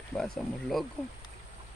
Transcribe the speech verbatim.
Va, somos locos.